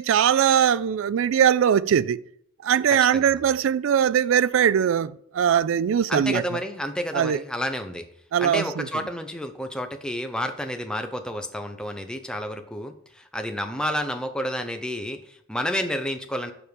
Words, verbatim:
చాలా మీడియాల్లో వచ్చేది. అంటే ఖచ్చితంగా. హండ్రెడ్ పర్సెంట్ అది వెరిఫైడ్ ఆహ్, అది న్యూస్ అంతే అనమాట. గదా మరి. అంతే గదా అది. మరి. అలానే ఉంది. అలా అంటే ఒక చోట వస్తుంటుంది. నుంచి ఇంకో చోటకి వార్త అనేది మారిపోతా వస్తా ఉండటం అనేది చాలా వరకు అది నమ్మాలా? నమ్మకూడదా? అనేది మనమే నిర్ణయించుకోవాలని